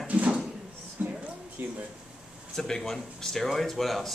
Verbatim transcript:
Humor. It's a big one. Steroids? What else?